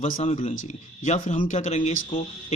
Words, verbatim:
वसा में घुलनशील, या फिर हम क्या करेंगे इसको